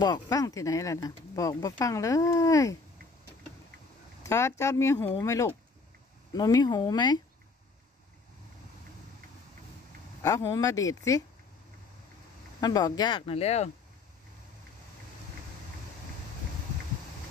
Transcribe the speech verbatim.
บอกฟังที่ไหนล่ะนะบอกมาฟังเลยจอดจอดมีหูไหมลูกหนูมีหูไหมเอาหูมาดีดสิมันบอกยากนะเร็ว